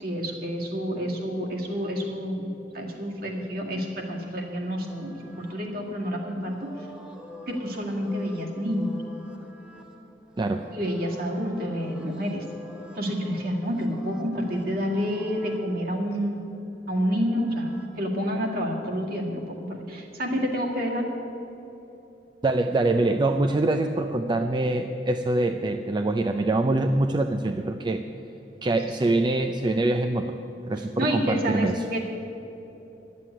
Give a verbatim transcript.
Sí, es es su es su es su es su es su religión es perdón, su religión, no, su su cultura y todo, pero no la comparto, que tú solamente veías niños Claro. y veías adultos, eh, mujeres. Entonces yo decía: "No, yo no puedo compartir de darle de comer a un a un niño, o sea, que lo pongan a trabajar todos los días, no lo puedo compartir". Santi, te tengo que dejar. Dale, dale, Mile. No, muchas gracias por contarme eso de, de- de La Guajira. Me llama mu- mucho la atención. Yo creo que, que hay- se viene, se viene viaje en moto. Gracias No, por y que compartirme sabes eso. que